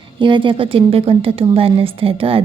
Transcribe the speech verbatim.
ಇವತ್ತು ಯಾಕೋ ತಿನ್ನಬೇಕು ಅಂತ ತುಂಬ ಅನ್ನಿಸ್ತಾ ಇತ್ತು.